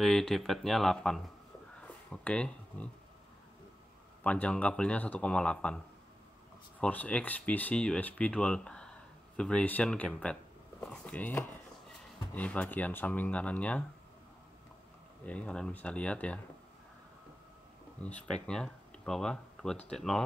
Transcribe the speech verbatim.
D-pad-nya delapan. Oke, ini panjang kabelnya satu koma delapan. Force X P C U S B dual vibration gamepad. Oke, ini bagian samping kanannya. Oke, kalian bisa lihat ya. Ini speknya di bawah dua titik nol.